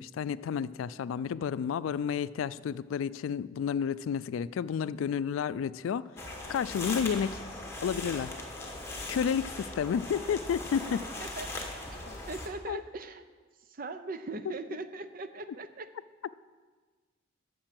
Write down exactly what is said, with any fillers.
İşte hani temel ihtiyaçlardan biri barınma. Barınmaya ihtiyaç duydukları için bunların üretilmesi gerekiyor. Bunları gönüllüler üretiyor. Karşılığında yemek alabilirler. Kölelik sistemi. Sen